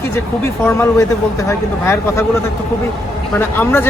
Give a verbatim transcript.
কি যে খুবই ফর্মাল ওয়েতে বলতে হয়, কিন্তু ভাইয়ের কথাগুলো থাকতো খুবই মানে আমরা